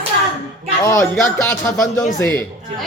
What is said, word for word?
哦，而家加七分鐘時。